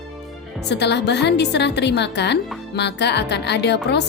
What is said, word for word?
Setelah bahan diserah terimakan, maka akan ada proses